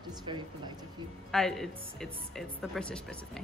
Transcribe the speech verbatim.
Just very polite of you. I, it's, it's, it's the British bit of me.